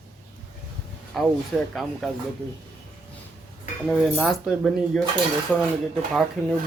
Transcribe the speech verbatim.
આવું છે કામકાજ બધું. અને હવે નાસ્તો બની ગયો છે. લસણ કે ભાખરીને